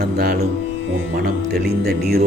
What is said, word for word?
நடந்தாலும் உன் மனம் தெளிந்த நீரோ